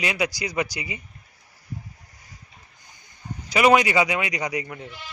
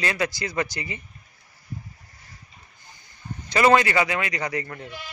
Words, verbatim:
Length अच्छी है इस बच्चे की। चलो वहीं दिखा दे, वहीं दिखा दे, एक मिनट।